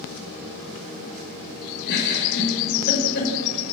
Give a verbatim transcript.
(no speech)